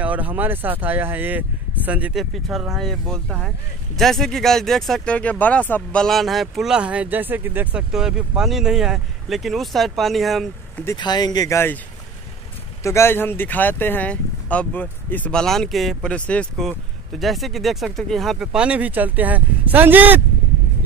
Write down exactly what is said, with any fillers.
और हमारे साथ आया है ये संजीत, पिछड़ रहा है, ये बोलता है। जैसे कि गाइस देख सकते हो कि बड़ा सा बलान है, पुला है, जैसे कि देख सकते हो अभी पानी नहीं है, लेकिन उस साइड पानी है, हम दिखाएंगे गाइस। तो गाइस हम दिखाते हैं अब इस बलान के प्रोसेस को। तो जैसे कि देख सकते हो कि यहाँ पे पानी भी चलते हैं। संजीत